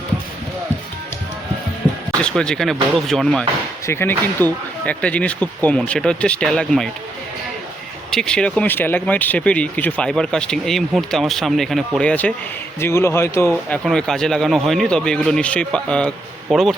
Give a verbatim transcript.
বিশেষ করে যেখানে বরফ জন্মায় সেখানে কিন্তু একটা জিনিস খুব কমন, সেটা হচ্ছে স্ট্যালাগমাইট। ঠিক সেরকমই স্ট্যালাগমাইট শেপেরই কিছু ফাইবার কাস্টিং এই মুহূর্তে আমার সামনে এখানে পড়ে আছে, যেগুলো হয়তো এখনও কাজে লাগানো হয়নি, তবে এগুলো নিশ্চয়ই পরবর্তী